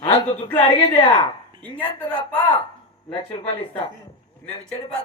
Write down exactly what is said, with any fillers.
అంత దుడ్లు అడిగేదే ఇంకెంతరాప్ప లక్ష రూపాయలు ఇస్తా మేము చెడిపా